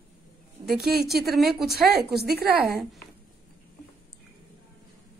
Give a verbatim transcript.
देखिए इस चित्र में कुछ है, कुछ दिख रहा है?